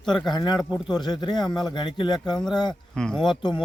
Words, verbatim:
ಉತ್ತರಕ್ಕೆ ಹನ್ನೆರಡು ಫುಟ್ ತೋರಿಸೈತ್ರಿ. ಆಮೇಲೆ ಗಣಕಿ ಲೆಕ್ಕ ಅಂದ್ರೆ ಮೂವತ್ತು